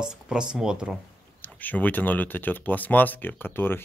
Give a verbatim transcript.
к просмотру. В общем, вытянули вот эти вот пластмасски, в которых